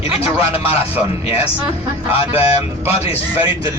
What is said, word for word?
You need to run a marathon, yes? And um, but it's very delicious.